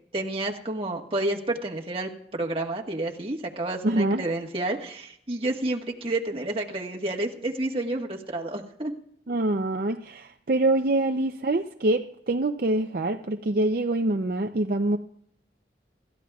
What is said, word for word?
tenías como, podías pertenecer al programa, diré así, sacabas una uh-huh. credencial, y yo siempre quise tener esa credencial, es, es mi sueño frustrado. Ay, pero oye, Alice, ¿sabes qué? Tengo que dejar porque ya llegó mi mamá y vamos